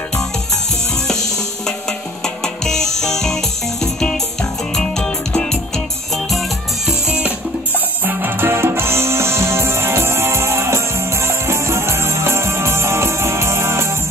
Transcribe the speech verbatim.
(no speech)